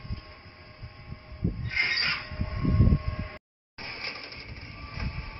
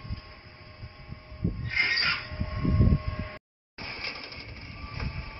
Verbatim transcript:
(no speech)